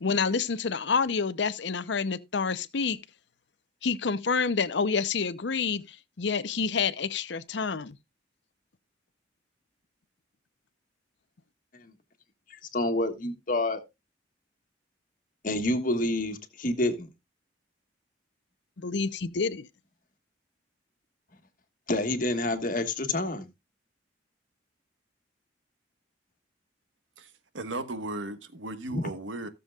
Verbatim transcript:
when I listened to the audio, that's and I heard Nathar speak, he confirmed that, oh, yes, he agreed, yet he had extra time. And based on what you thought and you believed he didn't. Believed he did it. That he didn't have the extra time. In other words, were you aware